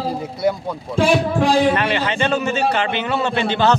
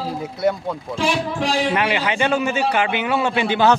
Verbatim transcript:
นี่เลยเคลมปนปนนางเลยหายได้ลงในที่การบิงลงเราเป็นดีมา